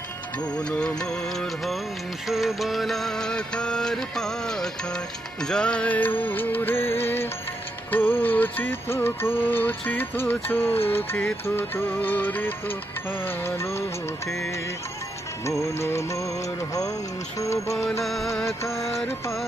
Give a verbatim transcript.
মনোমোর হংস বলাকার পাখায় যায় উড়ে, খচিত খচিত চকিত তরিত আলোকে। মনোমোর হংস বলাকার